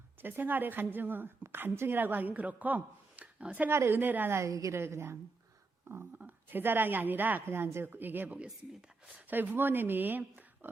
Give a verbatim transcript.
제 생활의 간증은, 간증이라고 하긴 그렇고, 어, 생활의 은혜를 하나 얘기를 그냥, 어, 제 자랑이 아니라 그냥 이제 얘기해 보겠습니다. 저희 부모님이